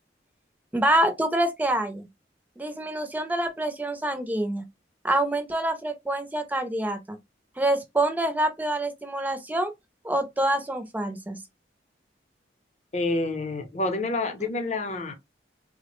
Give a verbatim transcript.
Va, ¿tú crees que haya disminución de la presión sanguínea, aumento de la frecuencia cardíaca, responde rápido a la estimulación o todas son falsas? Eh, bueno, dime la, dime la,